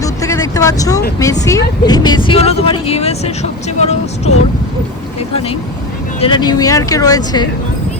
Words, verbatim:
দূর থেকে দেখতে পাচ্ছ মেসি। এই মেসি হলো তোমার ইউএস এর সবচেয়ে বড় স্টোর এখানে, যেটা নিউ ইয়র্কে রয়েছে।